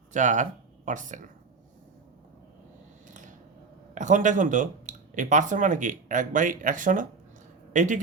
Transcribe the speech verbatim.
চার পার্সেন্ট। এখন দেখুন তো এই পার্সেন্ট মানে কি এক বাই একশো না, এইটি